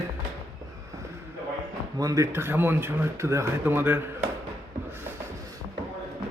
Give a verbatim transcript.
মন্দিরটা কেমন ছিল একটু দেখাই তোমাদের।